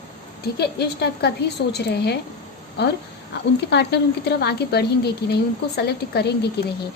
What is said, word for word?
ठीक है, इस टाइप का भी सोच रहे हैं। और उनके पार्टनर उनकी तरफ आगे बढ़ेंगे कि नहीं, उनको सेलेक्ट करेंगे कि नहीं,